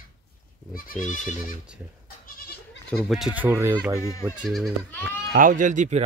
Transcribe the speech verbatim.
बच्चे इसे ले बच्चे चलो बच्चे छोड़ रहे हो भाई, बच्चे आओ जल्दी फिर।